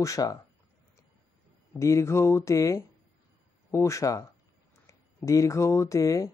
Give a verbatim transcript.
উষা দীর্ঘ উতে উষা দীর্ঘ উতে